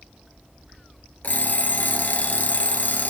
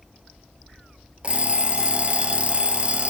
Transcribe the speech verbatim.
(no speech)